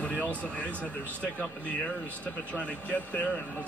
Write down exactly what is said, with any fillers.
But he also has had their stick up in the air, Tippett trying to get there, and